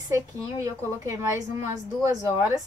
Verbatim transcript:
sequinho e eu coloquei mais umas duas horas.